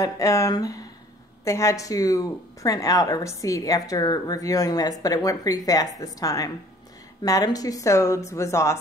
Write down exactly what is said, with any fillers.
But, um, they had to print out a receipt after reviewing this, but it went pretty fast this time. Madame Tussauds was awesome.